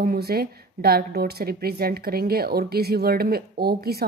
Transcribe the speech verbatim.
हम उसे dark dot से रिप्रेजेंट करेंगे और किसी वर्ड में ओ की